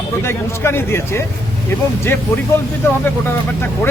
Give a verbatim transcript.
সাম্প্রদায়িক উস্কানি দিয়েছে এবং যে পরিকল্পিতভাবে গোটা ব্যাপারটা করে